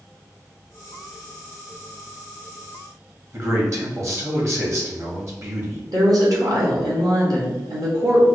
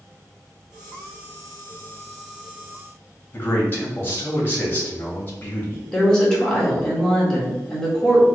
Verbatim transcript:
The Great Temple still exists in all its beauty. There was a trial in London, and the court